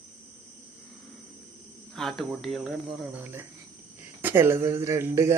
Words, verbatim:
ആട്ടുകുട്ടികളുടെ എന്ന് പറയണ പോലെ ചിലത് രണ്ട്